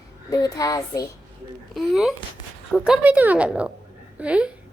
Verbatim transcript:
ดูท่าสิอือฮึกูก็ไม่นอนละลูกฮะ